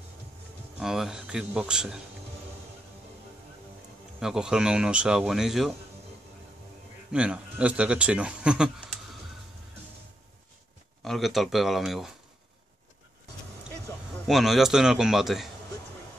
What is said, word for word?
A ver, kickboxer. Voy a cogerme uno sea buenillo. Mira, este que es chino. A ver qué tal pega el amigo. Bueno, ya estoy en el combate.